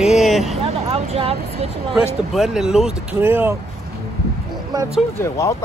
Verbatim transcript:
And press the button and lose the clip. My tooth just walked